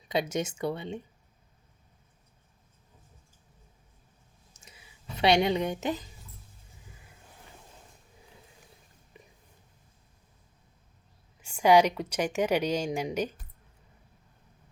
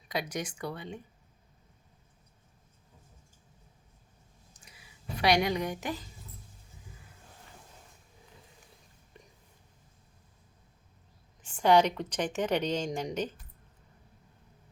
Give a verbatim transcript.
Cut చేసుకోవాలి. ఫైనల్గా అయితే శారీ కుచ్చు అయితే రెడీ అయిందండి.